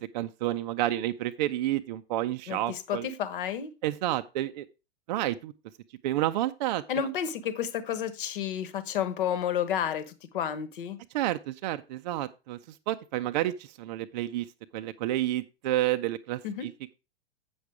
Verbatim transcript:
'ste canzoni magari nei preferiti, un po' in Metti shuffle. Spotify. Esatto, e e però hai tutto se ci pe una volta E non c'era pensi che questa cosa ci faccia un po' omologare tutti quanti? Eh certo, certo, esatto. Su Spotify magari ci sono le playlist, quelle con le hit delle Mh-mh. classifi